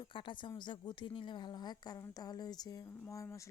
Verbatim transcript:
কাঁটা চামচ দিয়ে গুঁতিয়ে নিলে ভালো হয়, কারণ তাহলে ওই যে ময় মশলা